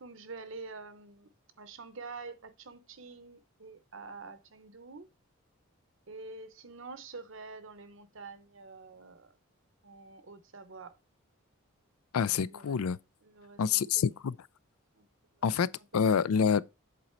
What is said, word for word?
Donc je vais aller euh, à Shanghai, à Chongqing et à Chengdu. Et sinon je serai dans les montagnes euh, en Haute-Savoie. Ah, c'est Le, cool. le Ah, reste de c'est c'est l'été. cool. En fait, euh, la-